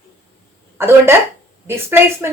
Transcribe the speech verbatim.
അതുകൊണ്ട് ഡിസ്പ്ലേസ്മെന്റ്